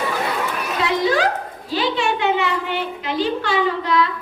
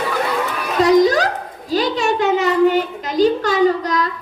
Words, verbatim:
कल्लू, ये कैसा नाम है? कलीम कौन होगा?